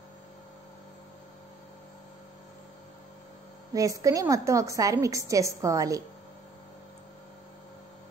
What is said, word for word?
వేసుకుని మొత్తం ఒకసారి మిక్స్ చేసుకోవాలి.